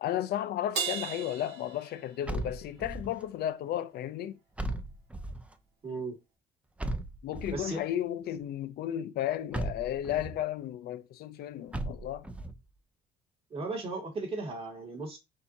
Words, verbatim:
أنا الصراحة ما أعرفش الكلام ده حقيقي والّا لأ، ما أقدرش أكدبه، بس يتاخد برضه في الاعتبار فاهمني؟ إمم. ممكن بس يكون ي حقيقي وممكن يكون فاهم آآ الأهلي فعلًا ما يتخصمش منه، الله. يا باشا هو كده، كده ه يعني بُص